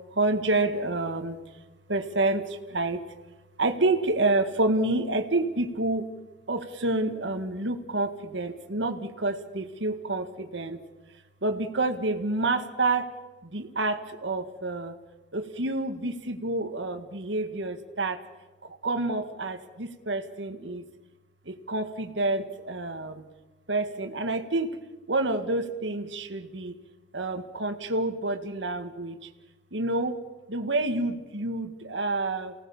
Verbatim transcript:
hundred um, percent right. I think uh, for me, I think people often um, look confident not because they feel confident, but because they've mastered the art of uh, a few visible uh, behaviors that could come off as this person is a confident um, person. And I think one of those things should be um, controlled body language. You know, the way you you uh,